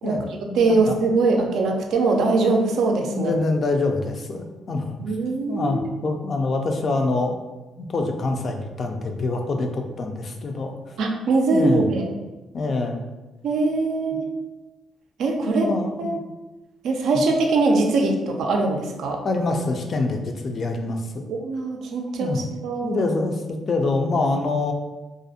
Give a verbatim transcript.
なんか予定をすごい開けなくても大丈夫そうですね。全然大丈夫です。あの、うあ、ーん。わあの私はあの、当時関西にいたんで、琵琶湖で撮ったんですけど、あ、え湖で。え、ええ、えー、え、これって、まえ、最終的に実技とかあるんですあ、か？あります。試験で実技あります。うわー、緊張しうん。で、そそけど、まあ、あの、